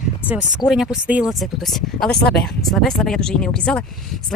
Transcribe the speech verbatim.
Це ось з кореня пустило, це тут ось, але слабе, слабе, слабе, я дуже її не обрізала.